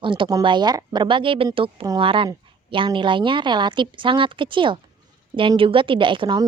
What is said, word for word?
untuk membayar berbagai bentuk pengeluaran yang nilainya relatif sangat kecil dan juga tidak ekonomis.